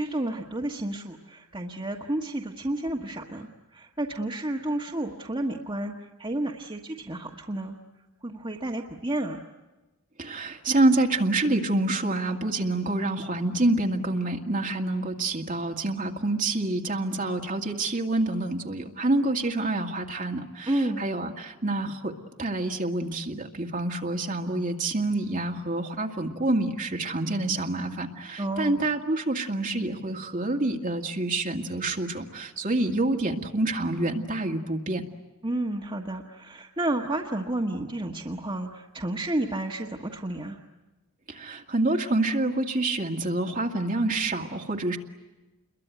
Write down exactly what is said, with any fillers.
种了很多的新树，感觉空气都清新了不少呢。那城市种树除了美观，还有哪些具体的好处呢？会不会带来不便啊？像在城市里种树啊，不仅能够让环境变得更美，那还能够起到净化空气、降噪、调节气温等等作用，还能够吸收二氧化碳呢。还嗯，有啊，那会带来一些问题的，比方说像落叶清理呀、和花粉过敏是常见的小麻烦，但哦，大多数城市也会合理的去选择树种，所以优点通常远大于不便。嗯，好的。那花粉过敏这种情况，城市一般是怎么处理啊？很多城市会去选择花粉量少或者